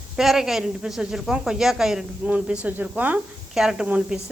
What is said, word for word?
பேரைக்காய் ரெண்டு பீஸ் வச்சுருக்கோம், கொய்யாக்காய் ரெண்டு மூணு பீஸ் வச்சுருக்கோம், கேரட்டு மூணு பீஸு,